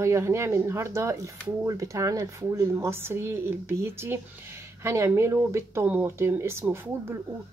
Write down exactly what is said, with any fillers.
هنعمل النهارده الفول بتاعنا، الفول المصري البيتي هنعمله بالطماطم، اسمه فول بالقوط.